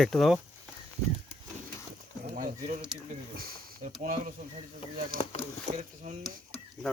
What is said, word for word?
একটু দাও জিরো টিপলে পোনাগুলো সব ছাড়ি চলে যায়